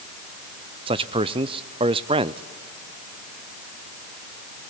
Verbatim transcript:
Such persons are his friend.